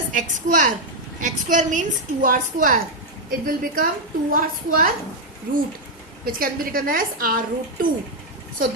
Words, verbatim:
x square. X square means two r square. It will become two r square root, which can be written as r root two.